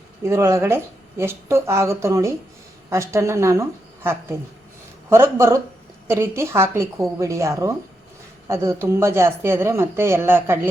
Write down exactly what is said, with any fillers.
ಇದರೊಳಗಡೆ ಎಷ್ಟು ಆಗುತ್ತೋ ನೋಡಿ ಅಷ್ಟನ್ನು ನಾನು ಹಾಕ್ತೀನಿ. ಹೊರಗೆ ಬರೋ ರೀತಿ ಹಾಕ್ಲಿಕ್ಕೆ ಹೋಗಬೇಡಿ ಯಾರು. ಅದು ತುಂಬ ಜಾಸ್ತಿ ಆದರೆ ಮತ್ತೆ ಎಲ್ಲ ಕಡಲೆ